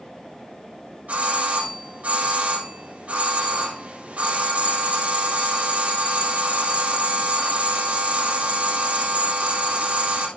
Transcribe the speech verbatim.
(no speech)